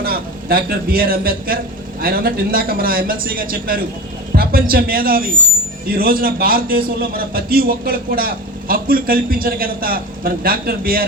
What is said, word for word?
Doctor BR Ambedkar. ఆయన అన్నట్టు ఇందాక మన ఎమ్మెల్సీ గారు చెప్పారు, ప్రపంచ మేధావి. ఈ రోజున భారతదేశంలో మన ప్రతి ఒక్కరికి కూడా హక్కులు కల్పించిన ఘనత మన డాక్టర్ బిఆర్